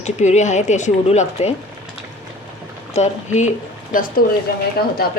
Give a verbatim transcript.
जी puree आहे ती अशी उडू लागते. तर ही जास्त उडू त्याच्यामुळे काय होतं आपल्या